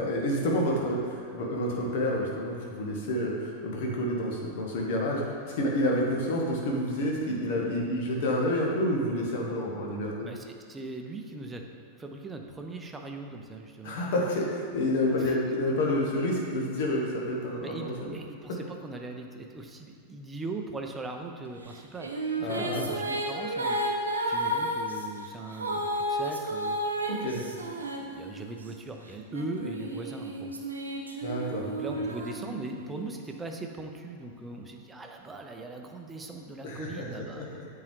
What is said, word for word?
Et justement, votre, votre père, justement, qui vous laissait euh, bricoler dans ce, dans ce garage, est-ce qu'il a- il avait conscience de ce que vous faisiez? Est-ce qu'il il a- il- il jetait un œil un peu ou il vous laissait un peu en, en liberté? Bah, c'est c'est lui qui nous a fabriqué notre premier chariot comme ça, justement. Et il n'avait pas, il n'avait pas le, ce risque de se dire que ça allait être un, Mais un il, danger. il pensait pas qu'on allait aller être aussi idiot pour aller sur la route euh, principale. Parce que euh, chez mes parents, c'est un- c'est une route, euh, c'est un cul-de-sac. euh, Ok, Il n'y avait jamais de voiture. Il y a eux et les voisins. Bon. d'accord. Donc là, on pouvait descendre, mais pour nous, c'était pas assez pentu. Donc euh, on s'est dit, ah là-bas, là, il y a la grande descente de la colline là-bas.